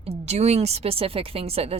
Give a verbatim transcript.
doing specific things at the